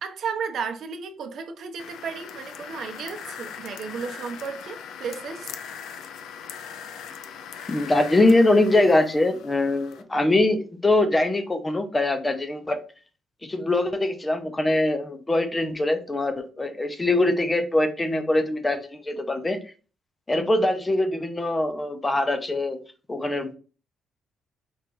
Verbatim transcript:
আচ্ছা, আমরা দার্জিলিং এ কোথায় কোথায় যেতে পারি, মানে কোনো আইডিয়া আছে জায়গাগুলো সম্পর্কে, প্লেসেস? দার্জিলিং এর অনেক জায়গা আছে। আহ, আমি তো যাইনি কখনো গা- দার্জিলিং, বাট কিছু ব্লগে দেখেছিলাম ওখানে টয় ট্রেন চলে তোমার। আহ, শিলিগুড়ি থেকে টয় ট্রেনে করে তুমি দার্জিলিং যেতে পারবে। এরপর দার্জিলিং এর বিভিন্ন আহ, পাহাড় আছে ওখানে,